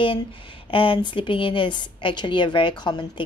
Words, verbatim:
in, and sleeping in is actually a very common thing